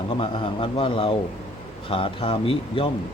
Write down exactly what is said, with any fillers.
เข้ามาอาหารอันว่าเราขาทามิย่อม